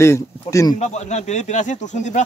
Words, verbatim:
Tin. Pinasin, tursun tibra.